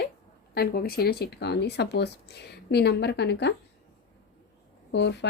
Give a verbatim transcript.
దానికి ఒక చిన్న చిట్కా ఉంది. సపోజ్ మీ నంబర్ కనుక ఫోర్ ఫైవ్